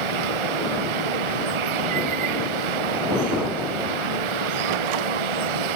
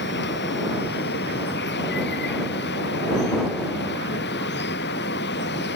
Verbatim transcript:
(no speech)